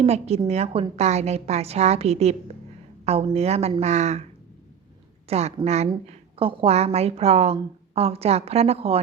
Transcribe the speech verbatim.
มากินเนื้อคนตายในป่าช้าผีดิบเอาเนื้อมันมาจากนั้นก็คว้าไม้พลองออกจากพระนคร